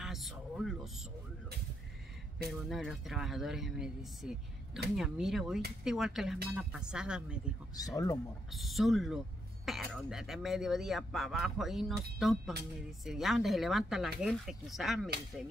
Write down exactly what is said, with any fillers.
solo, solo. Pero uno de los trabajadores me dice, doña, mire, hoy está igual que la semana pasada, me dijo. Solo, amor. Solo. Pero desde mediodía para abajo ahí nos topan, me dice. Ya donde se levanta la gente, quizás, me dice.